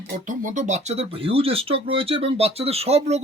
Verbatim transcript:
প্রথমত বাচ্চাদের huge stock রয়েছে এবং বাচ্চাদের সব রকম